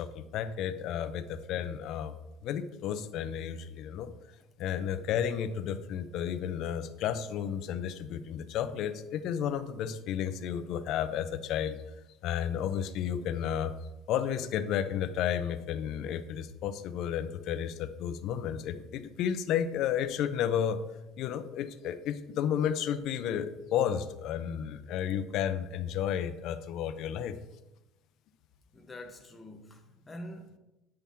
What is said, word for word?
chocolate packet uh, with a friend, uh, very close friend usually, you know, and uh, carrying it to different uh, even uh, classrooms and distributing the chocolates. It is one of the best feelings you to have as a child, and obviously you can uh, always get back in the time if in, if it is possible and to cherish that those moments. It it feels like uh, it should never, you know, it it the moment should be uh, paused and uh, you can enjoy it uh, throughout your life. That's true. And